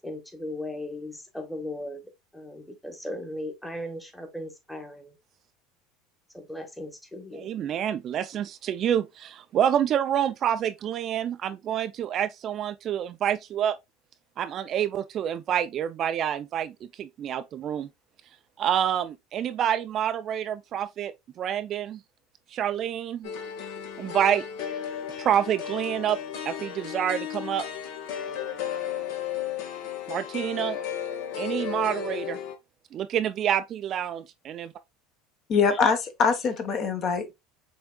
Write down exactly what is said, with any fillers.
into the ways of the Lord, um, because certainly iron sharpens iron. So blessings to you. Amen. Blessings to you. Welcome to the room, Prophet Glenn. I'm going to ask someone to invite you up. I'm unable to invite everybody I invite to kick me out the room. Um, anybody, moderator, Prophet Brandon, Charlene, invite Prophet Glenn up if he desires to come up. Martina, any moderator, look in the V I P lounge and invite. Yep, I, I sent him an invite.